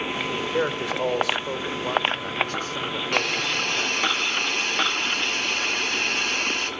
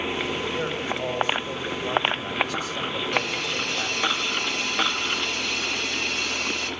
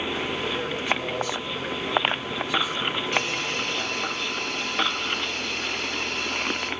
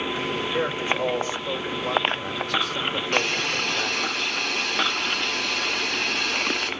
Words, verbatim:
Here it's all spoken once, and it's just simple.